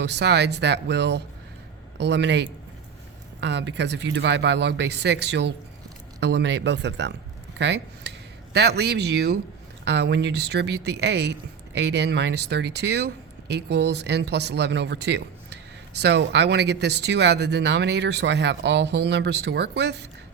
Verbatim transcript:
both sides, that will eliminate, uh, because if you divide by log base six, you'll eliminate both of them, okay? That leaves you, uh, when you distribute the eight, eight n minus thirty-two equals n plus eleven over two. So I want to get this two out of the denominator so I have all whole numbers to work with.